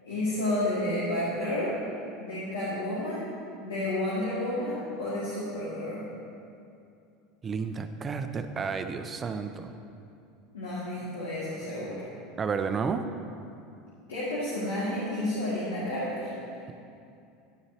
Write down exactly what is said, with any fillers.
Hizo de Batgirl, de Catwoman, de Wonder Woman o de Supergirl. Linda Carter. Ay, Dios santo. No has visto eso, seguro. A ver, de nuevo. ¿Qué personaje hizo a Linda Carter?